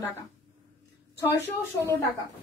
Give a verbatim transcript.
টাকা, ছয়শো ষোলো টাকা।